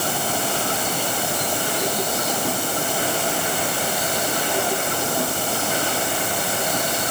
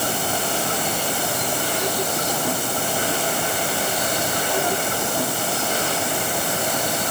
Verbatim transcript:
(no speech)